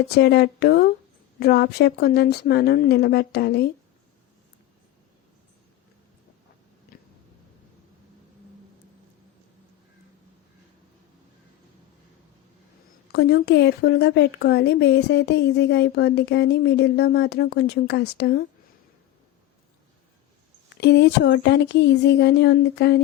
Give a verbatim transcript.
వచ్చేటట్టు drop shape కుందన్స్ మనం నిలబెట్టాలి. కొంచెం కేర్ఫుల్గా పెట్టుకోవాలి. బేస్ అయితే ఈజీగా అయిపోద్ది, కానీ మిడిల్లో మాత్రం కొంచెం కష్టం. ఇది చూడటానికి ఈజీగానే ఉంది, కానీ